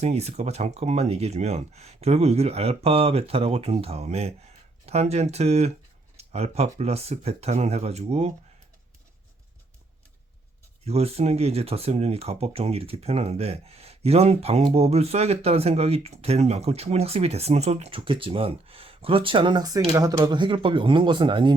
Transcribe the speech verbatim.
이 있을까봐 잠깐만 얘기해주면, 결국 여기를 알파 베타라고 둔 다음에 탄젠트 알파 플러스 베타는 해가지고 이걸 쓰는 게 이제 덧셈 가법 정리 이렇게 표현하는데, 이런 방법을 써야겠다는 생각이 될 만큼 충분히 학습이 됐으면 써도 좋겠지만, 그렇지 않은 학생이라 하더라도 해결법이 없는 것은 아닌